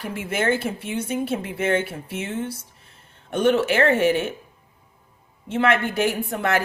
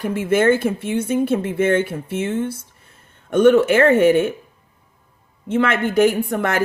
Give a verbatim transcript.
can be very confusing, can be very confused, a little airheaded. You might be dating somebody